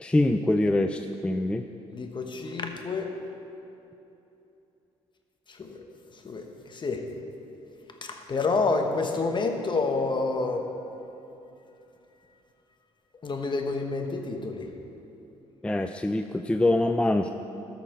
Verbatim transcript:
cinque diresti, quindi? Dico cinque. Sì. Però in questo momento non mi vengono in mente i titoli. Eh, sì, dico, ti do una mano.